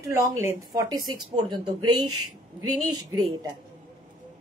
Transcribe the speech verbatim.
long length forty six পর্যন্ত, greyish greenish grey, এটা